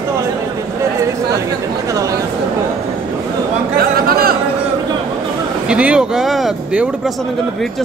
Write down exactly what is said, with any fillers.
ఇది ఒక దేవుడి ప్రసాదం కింద ట్రీట్